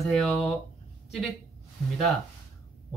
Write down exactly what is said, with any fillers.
안녕하세요, 찌릿입니다.